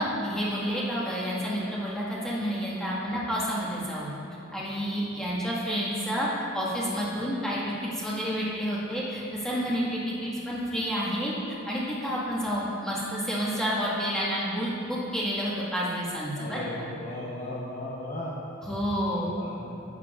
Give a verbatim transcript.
हे बोलले का अ, यांचा मित्र बोलला का चल म्हणे यंदा आपण ना पावसामध्ये जाऊ आणि यांच्या फ्रेंड्सचा ऑफिसमधून काही तिकीट्स वगैरे भेटले होते. तर चल म्हणे ते तिकीट्स पण फ्री आहे आणि तिथं आपण जाऊ. मस्त सेवन स्टार हॉटेल आणि बुक बुक केलेलं होतं पाच दिवसांचं बरं का. वाह! वाह! वाह! वाह! हो.